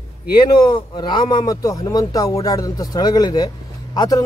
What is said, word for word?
ಏನು ರಾಮ ಮತ್ತು ಹನುಮಂತ ಓಡಾಡಿದಂಥ ಸ್ಥಳಗಳಿದೆ ಆ ಥರ